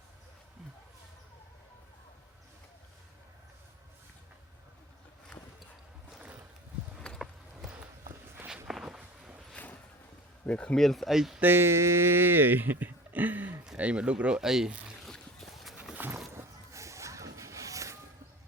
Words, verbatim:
việc miền ấy tê ấy mà đúc rồi ấy